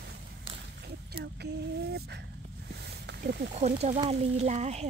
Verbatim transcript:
เก็บเจ้าเก็บเดี๋ยวผู้คนจะว่าลีลาแฮ